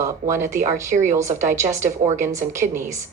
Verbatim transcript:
one at the arterioles of digestive organs and kidneys.